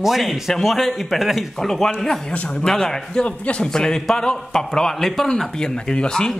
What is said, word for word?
muere. Sí, se muere y perdéis, con lo cual... Qué gracioso. No lo hagáis. Yo, yo siempre sí. le disparo para probar. Le disparo en una pierna, que digo así.